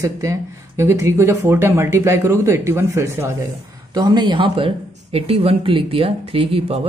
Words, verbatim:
सकते हैं, क्योंकि थ्री को जब फोर टाइम मल्टीप्लाई करोगे तो इक्यासी फिर से आ जाएगा। तो हमने यहाँ पर इक्यासी लिख दिया थ्री की पावर